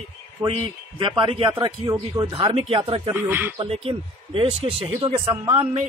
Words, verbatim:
कोई व्यापारिक यात्रा की होगी, कोई धार्मिक यात्रा करी होगी, पर लेकिन देश के शहीदों के सम्मान में